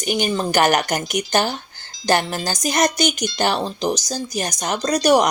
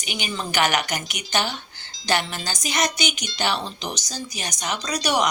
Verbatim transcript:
ingin menggalakkan kita dan menasihati kita untuk sentiasa berdoa.